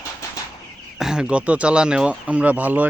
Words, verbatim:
গত চালানেও আমরা ভালো